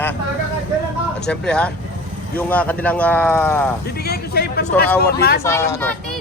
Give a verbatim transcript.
At syempre ha, yung uh, kanilang uh, store hour dito sa ano,